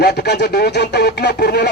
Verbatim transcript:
या ठिकाणचं नियोजन तर उठलं पूर्णला